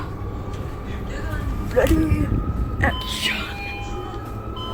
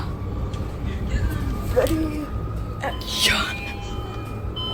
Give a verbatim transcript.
Ready, action.